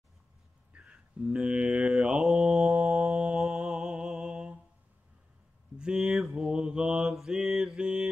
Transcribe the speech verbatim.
Nea, vivo, vivi,